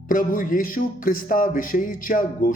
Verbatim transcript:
प्रभू येशू ख्रिस्ताविषयीच्या गोष्टी